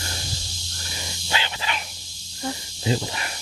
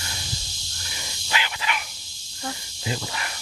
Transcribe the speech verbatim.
Layo pa tayo. Ha? Layo pa tayo.